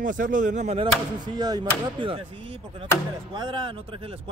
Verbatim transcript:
Vamos a hacerlo de una manera más sencilla y más rápida. Sí, porque no traje la escuadra, no traje la escuadra.